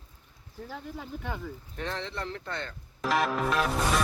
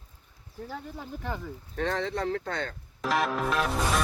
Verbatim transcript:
શેના જેટલા મીઠા છે શેના જેટલા મીઠા છે